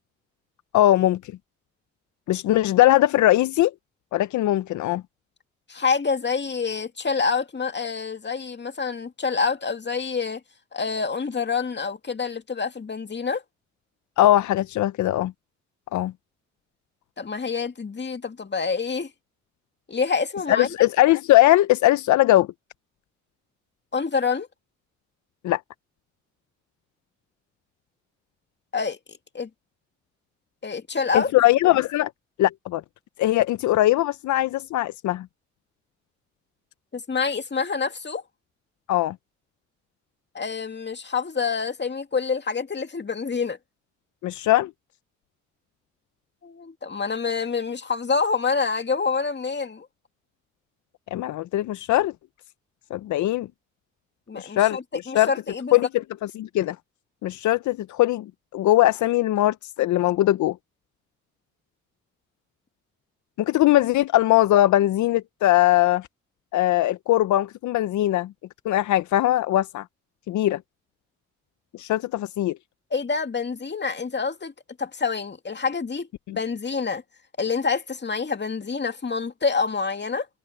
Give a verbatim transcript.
اه ممكن. مش مش ده الهدف الرئيسي، ولكن ممكن اه. حاجة زي تشيل اوت، زي مثلا تشيل اوت او زي اون ذا رن او كده اللي بتبقى في البنزينة. اه حاجات شبه كده اه. اه. طب ما هي دي، طب تبقى ايه؟ ليها اسم اسألي معين؟ اسألي السؤال، اسألي السؤال اجاوبك. اون ذا رن. لا. تشيل انت اوت. قريبة بس انا لا برضه. هي انت قريبة بس انا عايزة اسمع اسمها. تسمعي اسمها نفسه؟ اه. آه، مش حافظة اسامي كل الحاجات اللي في البنزينة. مش شرط. طب ما انا م م مش حافظاهم، انا اجيبهم انا منين؟ ما انا قلت لك مش شرط، صدقيني. مش م- مش شرط، شرط مش مش شرط شرط ايه تدخلي بالظبط؟ في التفاصيل كده. مش شرط تدخلي جوه اسامي المارتس اللي موجودة جوه. ممكن تكون بنزينة الماظة، بنزينة آه آه الكوربة، ممكن تكون بنزينة، ممكن تكون اي حاجة، فاهمة؟ واسعة كبيرة، مش شرط تفاصيل. ايه ده بنزينة؟ انت قصدك، طب ثواني، الحاجة دي بنزينة اللي انت عايز تسمعيها بنزينة في منطقة معينة؟